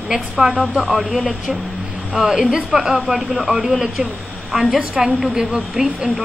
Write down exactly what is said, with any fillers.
next part of the audio lecture. Uh, in this uh, particular audio lecture, I'm just trying to give a brief introduction